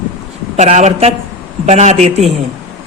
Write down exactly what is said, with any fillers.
परावर्तक बना देते हैं।